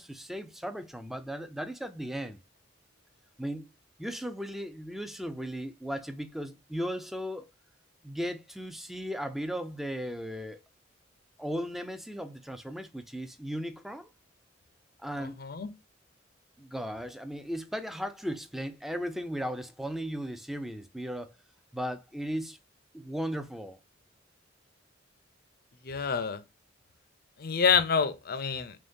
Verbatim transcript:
to save Cybertron, but that that is at the end. I mean, you should really you should really watch it because you also get to see a bit of the old nemesis of the Transformers, which is Unicron. And Mm-hmm. gosh, I mean, it's quite hard to explain everything without spoiling you the series, but, uh, but it is wonderful. Yeah. Yeah, no, I mean,